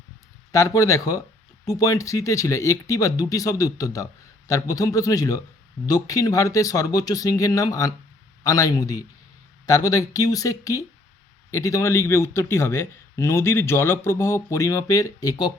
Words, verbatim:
তারপরে দেখো two point থ্রিতে ছিল একটি বা দুটি শব্দে উত্তর দাও। তার প্রথম প্রশ্ন ছিল দক্ষিণ ভারতের সর্বোচ্চ শৃঙ্গের নাম আনাইমুদি। তারপর দেখো কিউসেক কি, এটি তোমরা লিখবে, উত্তরটি হবে নদীর জলপ্রবাহ পরিমাপের একক